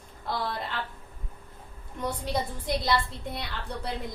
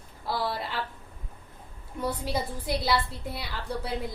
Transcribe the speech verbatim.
और आप मौसमी का जूस एक गिलास पीते हैं, आप दोपहर में